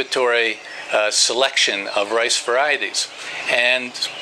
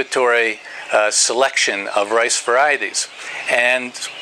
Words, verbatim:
uh, selection of rice varieties. And